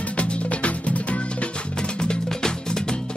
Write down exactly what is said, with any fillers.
(no speech)